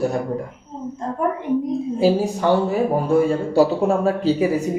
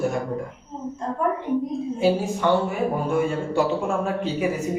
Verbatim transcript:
থাকবে না, তারপর এমনি এমনি সাউন্ড হয়ে বন্ধ হয়ে যাবে। ততক্ষণ আপনার কেকের রেসিপি